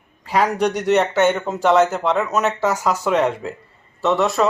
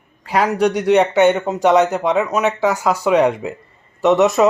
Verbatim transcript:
Fan যদি দুই একটা এরকম চালাইতে পারেন অনেকটা সাশ্রয় আসবে। তো দর্শক